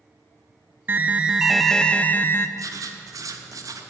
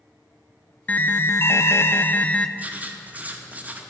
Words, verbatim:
(no speech)